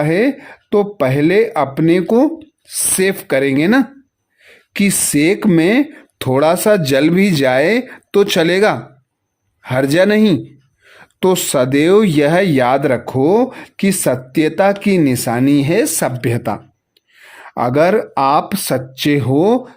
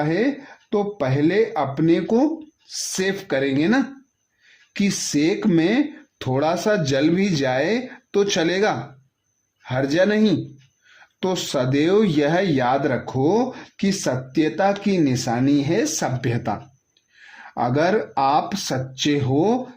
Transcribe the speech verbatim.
है तो पहले अपने को सेफ करेंगे ना, कि सेक में थोड़ा सा जल भी जाए तो चलेगा, हर्जा नहीं। तो सदैव यह याद रखो कि सत्यता की निशानी है सभ्यता। अगर आप सच्चे हो